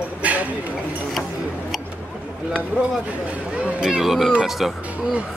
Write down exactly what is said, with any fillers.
Need a little bit of pesto. Ooh.